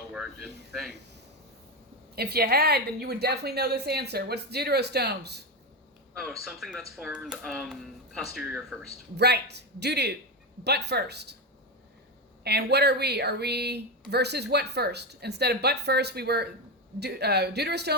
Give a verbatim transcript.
word did the thing. If you had, then you would definitely know this answer. What's deuterostomes? Oh, something that's formed um, posterior first. Right. Doo-doo. Butt first. And what are we? Are we versus what first? Instead of butt first, we were... Uh, deuterostome